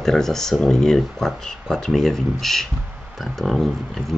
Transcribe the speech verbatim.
lateralização aí é quatro, quatro mil seiscentos e vinte, tá? Então é um é